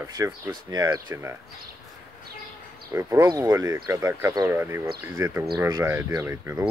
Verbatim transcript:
Вообще вкуснятина. Вы пробовали, когда, который они вот из этого урожая делают?